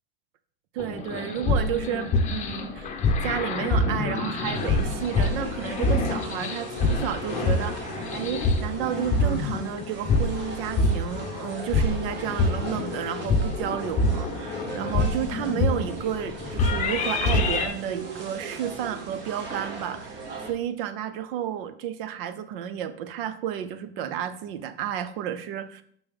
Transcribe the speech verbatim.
对对，如果就是嗯，家里没有爱，然后还维系着，那可能这个小孩儿他从小就觉得，哎，难道就是正常的这个婚姻家庭，嗯，就是应该这样冷冷的，然后不交流吗？然后就是他没有一个就是如何爱别人的一个示范和标杆吧，所以长大之后，这些孩子可能也不太会就是表达自己的爱，或者是